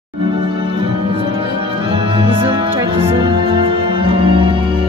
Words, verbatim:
Zoom, try to zoom.